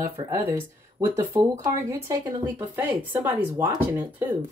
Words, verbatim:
for others. With the Fool card, you're taking a leap of faith. Somebody's watching it too.